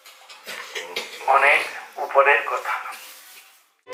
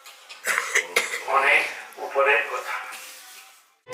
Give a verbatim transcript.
অনেক উপরের কথা।